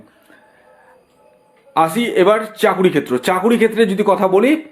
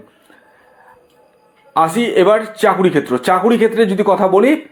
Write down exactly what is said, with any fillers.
আসি এবার চাকুরি ক্ষেত্র। চাকুরি ক্ষেত্রে যদি কথা বলি,